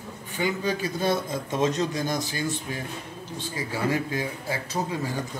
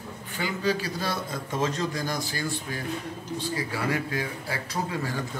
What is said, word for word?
film पे कितना तवज्जो देना, सीन्स पे, उसके गाने पे, एक्टरों पे मेहनत